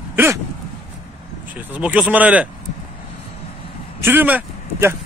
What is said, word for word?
Yürü. Şey nasıl bakıyorsun bana öyle? Çürüyüm be. Gel.